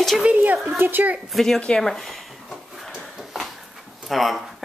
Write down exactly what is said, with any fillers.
Get your video, get your video camera. Hi, Mom.